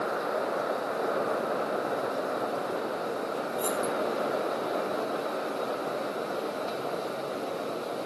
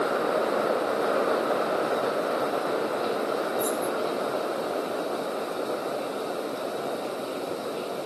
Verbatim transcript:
(no speech)